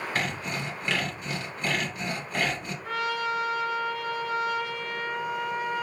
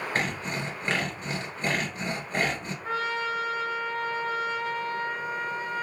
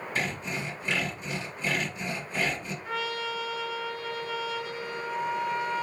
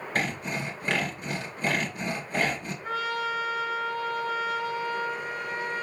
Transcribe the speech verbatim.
(no speech)